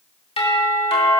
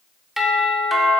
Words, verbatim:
(no speech)